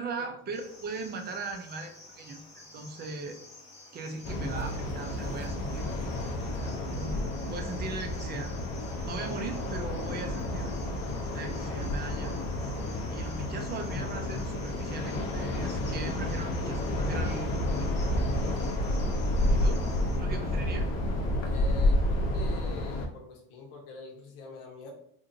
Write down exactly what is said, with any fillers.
pero pueden matar a animales pequeños. Entonces, quiere decir que me va a afectar, o sea, voy a sentir. Voy a sentir electricidad. No voy a morir, pero voy a sentir la electricidad me daña. Y los pinchazos al final van a ser superficiales. Así que prefiero los pinchazos, prefiero el. ¿Y tú? ¿Por qué preferirías? Eh, eh, por Spin, porque la electricidad me da miedo.